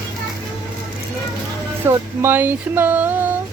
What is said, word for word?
สดใหม่เสมอ